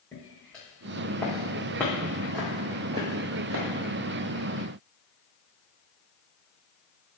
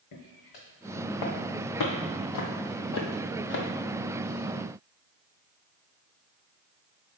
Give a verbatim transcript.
(no speech)